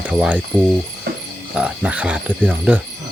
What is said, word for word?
ถวายปูนาคราชด้วยพี่น้องเด้อ